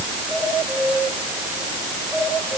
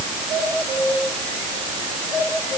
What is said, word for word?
(no speech)